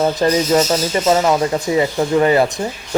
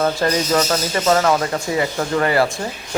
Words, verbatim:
চাইলে এই জোড়াটা নিতে পারেন, আমাদের কাছে একটা জোড়াই আছে।